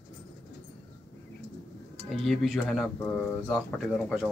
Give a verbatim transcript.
ये भी जो है ना ज़ाक़ पट्टेदारों का